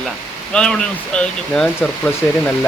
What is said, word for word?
ഞാൻ ചെർപ്പളശ്ശേരി നല്ല